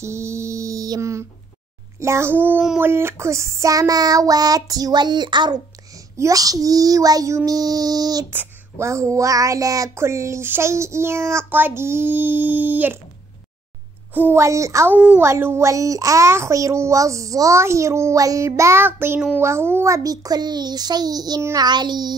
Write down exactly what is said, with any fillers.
له ملك السماوات والأرض يحيي ويميت وهو على كل شيء قدير هو الأول والآخر والظاهر والباطن وهو بكل شيء عليم.